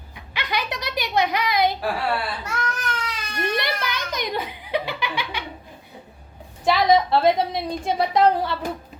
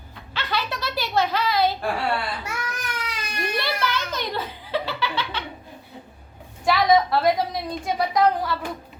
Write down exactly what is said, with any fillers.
आ हाय तो करते एक बार हाय बाय ले बाय કર્યું ચાલો હવે તમને નીચે બતાવું આપણું